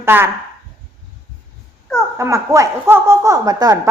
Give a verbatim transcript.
ตาลก็มากล้วยโก้โก้โก้มาเติร์น